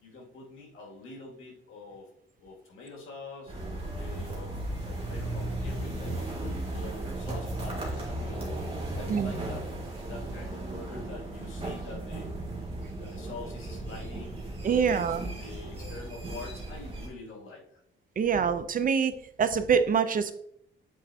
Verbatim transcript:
You can put me a little bit of, of tomato sauce, a little bit of, I don't know, every type of uh, sauce, parmesan, I mean, like that, that kind of burger that you see that the, that the sauce is sliding Yeah. through the external parts. I really don't like that. Yeah, to me, that's a bit much. As